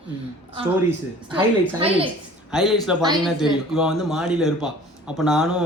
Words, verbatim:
Stories highlights highlights ஹைலைட்ஸ்ல பாத்தீங்கன்னா தெரியும் இவன் வந்து மாடியில இருப்பா. அப்ப நானும்